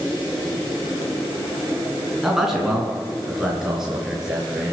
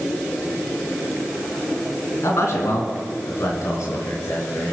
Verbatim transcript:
Not much, well, the flat tall soldier, exaggerated.